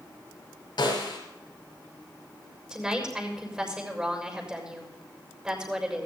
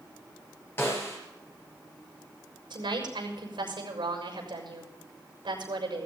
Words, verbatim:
Tonight I am confessing a wrong I have done you. That's what it is.